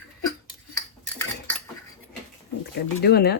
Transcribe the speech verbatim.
It's gonna be doing that.